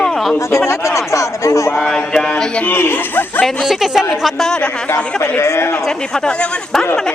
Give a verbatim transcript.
ครูบาอาจารย์ที่เป็นซิติเซนรีพอร์เตอร์นะคะอันนี้ก็เป็นซิติเซนรีพอร์เตอร์บ้านมัน